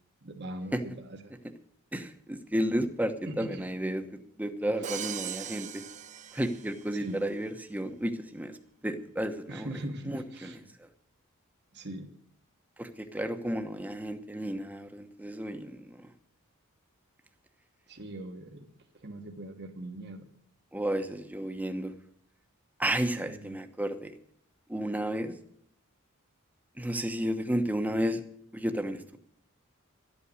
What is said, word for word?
Vamos, ¿qué pasa? Es que el desparche también hay de, de, de trabajar cuando no había gente. Cualquier cosita era Sí, diversión. Uy, yo sí me, des- de- a veces me aburrí mucho en esa. sí, Porque claro, como no había gente ni nada, ¿verdad? Entonces, uy, no. sí, obvio. ¿Qué más se puede hacer? Mierda. O a veces lloviendo. Ay, ¿sabes qué me acordé? Una vez, no sé si yo te conté una vez, uy, yo también estuve.